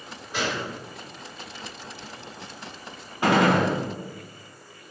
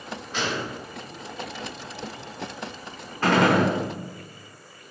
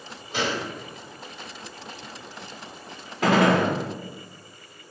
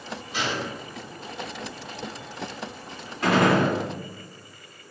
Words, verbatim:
(no speech)